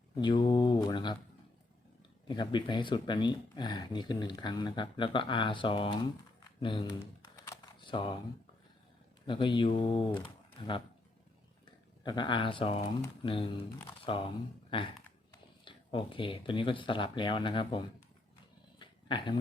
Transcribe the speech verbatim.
U นะครับนี่ครับบิดไปให้สุดแบบนี้อ่านี่คือหนึ่งครั้งนะครับแล้วก็ R สอง หนึ่ง สองแล้วก็ U นะครับแล้วก็ R สอง หนึ่ง สองอ่ะโอเคตัวนี้ก็สลับแล้วนะครับผมอ่ะ